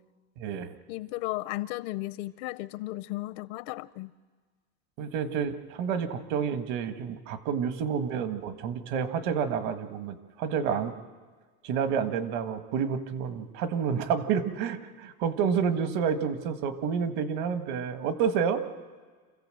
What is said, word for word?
예. 일부러 안전을 위해서 입혀야 될 정도로 조용하다고 하더라고요. 이제, 이제, 한 가지 걱정이 이제 좀 가끔 뉴스 보면 뭐 전기차에 화재가 나가지고 뭐 화재가 안, 진압이 안 된다, 뭐 불이 붙으면 타 죽는다, 뭐 이런 걱정스러운 뉴스가 좀 있어서 고민은 되긴 하는데, 어떠세요?